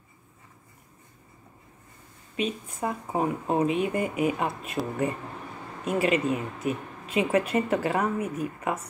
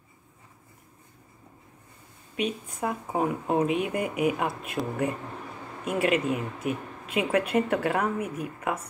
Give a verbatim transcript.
Pizza con olive e acciughe. Ingredienti: cinquecento grammi di pasta